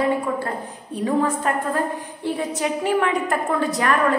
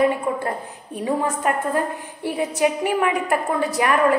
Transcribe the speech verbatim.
ಕೊಟ್ರೆ ಇನ್ನೂ ಮಸ್ತ್ ಆಗ್ತದೆ. ಈಗ ಚಟ್ನಿ ಮಾಡಿ ತಕ್ಕೊಂಡು ಜಾರ್ ಒಳಗೆ